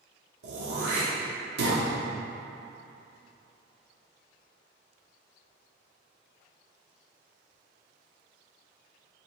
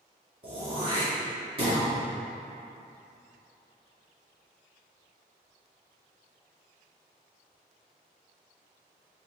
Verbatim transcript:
(no speech)